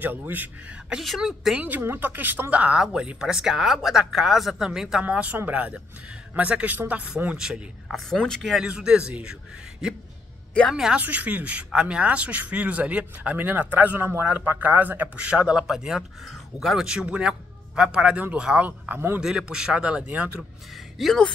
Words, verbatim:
a luz, a gente não entende muito a questão da água ali. Parece que a água da casa também está mal assombrada. Mas é a questão da fonte ali, a fonte que realiza o desejo. E, e ameaça os filhos, ameaça os filhos ali. A menina traz o namorado para casa, é puxada lá para dentro. O garotinho, o boneco, vai parar dentro do ralo, a mão dele é puxada lá dentro. E no